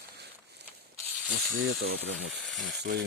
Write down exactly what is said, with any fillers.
После этого прям вот ну, своим